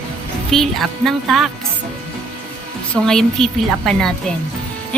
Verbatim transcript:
fill up ng tax. So, ngayon, fill up pa natin.